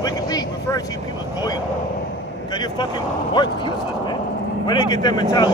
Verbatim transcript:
Wickedly refers to you people as goyim. Because you're fucking worthless, man. Where they get that mentality?